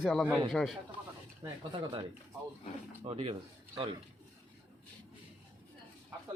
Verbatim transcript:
আল্লাহ নাম শেষ কথা কথা ও ঠিক আছে সরি